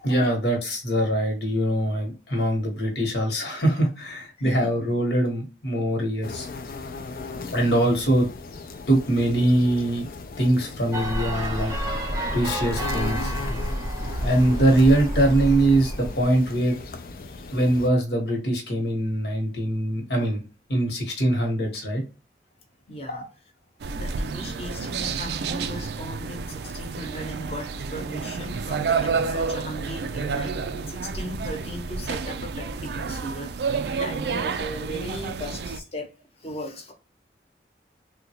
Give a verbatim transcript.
Yeah, that's the right. You know, am- among the British also, they have ruled m- more years and also took many things from India, like precious things. And the real turning is the point where when was the British came in nineteen. I mean in sixteen hundreds, right? Yeah, the English East India Company was formed in sixteen hundred and got permission from the Emperor Jahangir in sixteen thirteen to set up a factory in Surat. And it was a very costly step towards